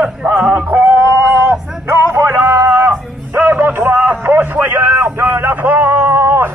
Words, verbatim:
Macron, nous voilà devant toi, fossoyeur de la France.